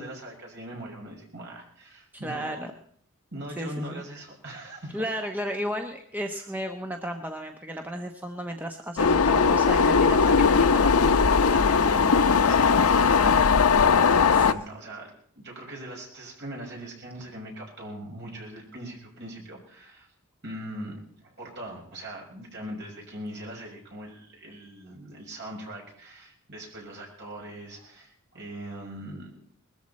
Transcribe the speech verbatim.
ya sabe casi de memoria, uno dice como, ah, Claro. no, no, Sí, yo sí, no hagas sí. eso. Claro, claro. Igual es medio como una trampa también, porque la pones de fondo mientras haces otra cosa y te olvidas O sea, yo creo que es de las de esas primeras series que en serio me captó mucho desde el principio, principio, mm, por todo. O sea, literalmente desde que inicia la serie, como el, el, el soundtrack, después los actores, eh,